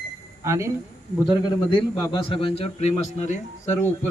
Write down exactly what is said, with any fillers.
आणि बुधरगड मधील बाबासाहेबांच्यावर प्रेम असणारे सर्व